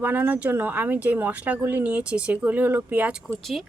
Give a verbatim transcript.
বানানোর জন্য আমি যে মশলাগুলি নিয়েছি সেগুলি হলো পেঁয়াজ কুচি,